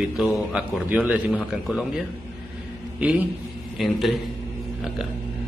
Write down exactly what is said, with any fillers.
Acordeón le decimos acá en Colombia, y entre acá.